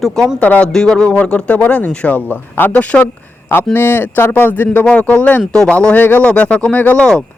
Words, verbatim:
একটু কম, তারা দুইবার ব্যবহার করতে পারেন ইনশাআল্লাহ। আর দর্শক, আপনি চার পাঁচ দিন ব্যবহার করলেন তো ভালো হয়ে গেল, ব্যথা কমে গেল,